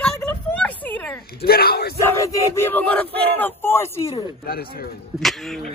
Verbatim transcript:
gotta get a four-seater. Then how are seventeen people gonna fit in a four-seater? That is terrible.